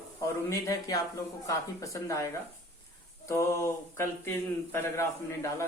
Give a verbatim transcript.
और उम्मीद है कि आप लोगों को काफी पसंद आएगा। तो कल तीन पैराग्राफ हमने डाला